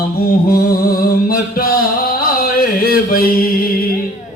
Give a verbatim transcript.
मुँह मटाए भई